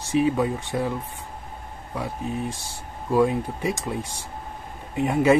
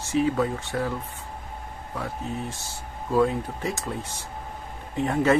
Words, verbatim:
see by yourself what is going to take place. Ayan guys.